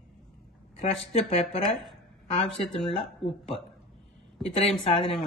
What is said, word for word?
crushed pepper, ആവശ്യത്തിനുള്ള ഉപ്പ്, ഇത്രയും സാധനങ്ങൾ